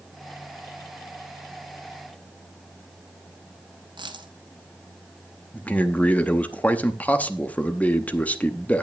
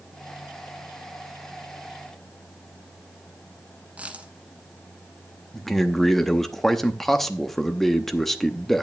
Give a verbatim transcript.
The king agreed that it was quite impossible for the maid to escape death.